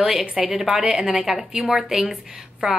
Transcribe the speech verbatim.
Really excited about it. And then I got a few more things from